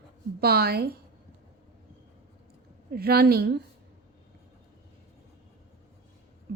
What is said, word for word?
by running